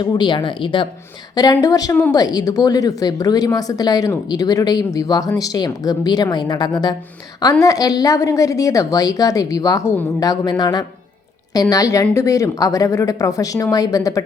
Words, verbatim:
കൂടിയാണ് ഇത്. രണ്ടു വർഷം മുമ്പ് ഇതുപോലൊരു ഫെബ്രുവരി മാസത്തിലായിരുന്നു ഇരുവരുടെയും വിവാഹ നിശ്ചയം ഗംഭീരമായി നടന്നത്. അന്ന് എല്ലാവരും കരുതിയത് വൈകാതെ വിവാഹവും ഉണ്ടാകുമെന്നാണ്. എന്നാൽ രണ്ടുപേരും അവരവരുടെ പ്രൊഫഷനുമായി ബന്ധപ്പെട്ട